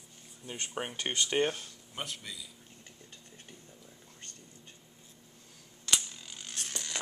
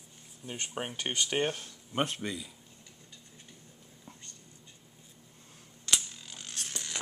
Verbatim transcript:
New spring too stiff? Must be.